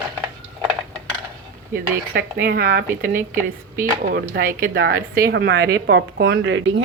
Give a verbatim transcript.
ये देख सकते हैं आप, इतने क्रिस्पी और जायकेदार से हमारे पॉपकॉर्न रेडी हैं।